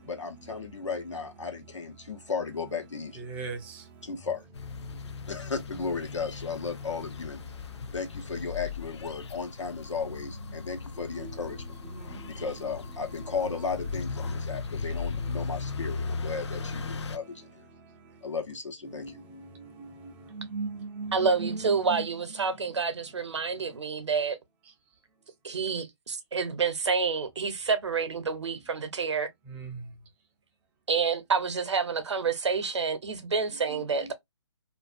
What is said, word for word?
But I'm telling you right now, I done came too far to go back to Egypt. Yes. Too far. Glory to God. So I love all of you. And thank you for your accurate word, on time as always. And thank you for the encouragement. Because uh, I've been called a lot of things on this app because they don't know my spirit. I'm glad that you and others in here. I love you, sister. Thank you. I love you too. While you was talking, God just reminded me that he has been saying he's separating the wheat from the tare. Mm. And I was just having a conversation. He's been saying that